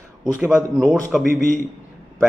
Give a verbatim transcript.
उसके बाद नोट्स कभी भी